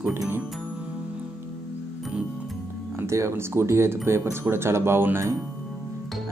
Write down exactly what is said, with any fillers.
స్కూటీని. అంతేకాకుండా స్కూటీకి అయితే పేపర్స్ కూడా చాలా బాగున్నాయి.